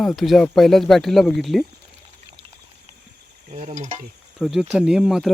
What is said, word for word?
तुझ्या पहिल्याच बॅटरीला बघितली. प्रज्योतचा नियम मात्र